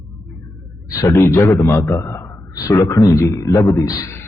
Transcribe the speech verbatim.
ਸਾਡੀ ਜਗਤ ਮਾਤਾ ਸੁਲੱਖਣੀ ਜੀ ਲੱਭਦੀ ਸੀ।